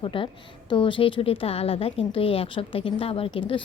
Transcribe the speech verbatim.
ফোটার, তো সেই ছুটিটা আলাদা। কিন্তু এই এক সপ্তাহ কিন্তু আবার কিন্তু